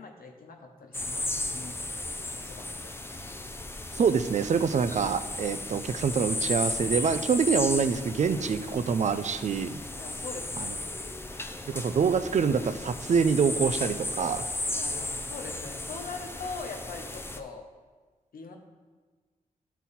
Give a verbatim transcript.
なきゃいけなかったりする。そうですね、それこそなんか、えー、とお客さんとの打ち合わせで、まあ、基本的にはオンラインですけど現地行くこともあるし、そうですね、それこそ動画作るんだったら撮影に同行したりとか。そうですね、そうなるとやっぱりちょっとリモ